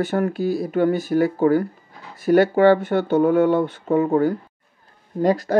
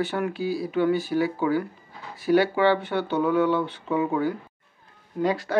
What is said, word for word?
location কি এটো আমি সিলেক্ট কৰিম সিলেক্ট কৰাৰ পিছত তললৈ অলপ স্ক্ৰল কৰিম নেক্সট